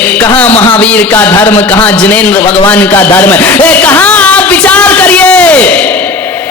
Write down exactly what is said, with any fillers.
कहां महावीर का धर्म, कहां जिनेंद्र भगवान का धर्म, कहां आप विचार करिए।